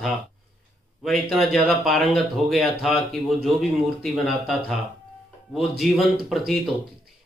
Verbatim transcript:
था। वह इतना ज़्यादा पारंगत हो गया था कि वो जो भी मूर्ति बनाता था वो जीवंत प्रतीत होती थी।